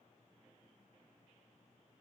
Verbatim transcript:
(no speech)